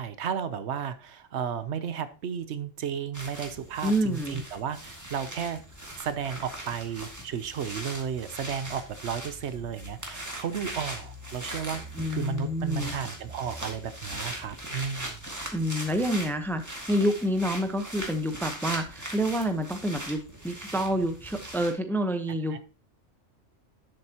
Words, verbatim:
ถ้าเราแบบว่า เอ่อ ไม่ได้แฮปปีจริง ๆ ไม่ได้สุภาอืพจริง ม ๆ แต่ว่าเราแค่แสดงออกไปเฉย ๆ เลยอะ แสดงออกแบบ ร้อยเปอร์เซ็นต์ เลย อย่างเงี้ย เขาดูออก เราเชื่อว่า อืคือมนุษย์มัน มันม อ่านกันออก อะไรแบบเนี้ยอะครับ อืม อืม แล้วอย่างเงี้ยค่ะ ในยุคนี้เนาะ มันก็คือเป็นยุคแบบว่า เขาเรียกว่าอะไร มันต้องเป็นแบบยุคดิจิทัล ยุค ช เอ่อ เทคโนโลยี ยุค